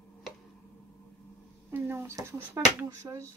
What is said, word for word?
Non, ça change pas grand chose.